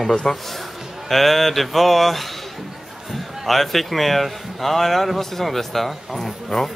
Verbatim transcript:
Bästa? Eh, det var... Ja, jag fick mer... Ja, det var säsongbästa. Ja. Mm, ja.